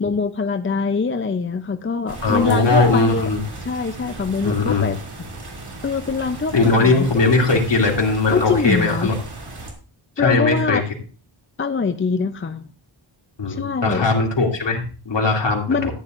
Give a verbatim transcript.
โมโมพาราไดซ์อะไรอย่างเงี้ยค่ะก็อ๋อเป็นร้านทั่วไปอืมใช่ใช่ค่ะโมโมอืทั่วไปมเออเป็นร้านทั่วไอ้ไปโน้นี่ผมยังไม่เคยกินเลยเป็นมันโอเคก็จริงเหรอไหมครับใช่ยังเราก็ว่าไม่เคยกินอร่อยดีนะคะอืมใช่ราคามันถูกใช่ไหมว่าราคามันมันถูก